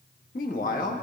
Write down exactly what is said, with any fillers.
Meanwhile